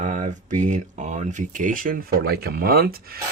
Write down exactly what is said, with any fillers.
I've been on vacation for like a month,